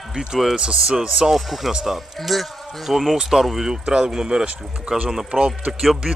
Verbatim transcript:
битове с, само в кухня стават. Не. Това е много старо видео, трябва да го намеря, ще го покажа. Направо такива бит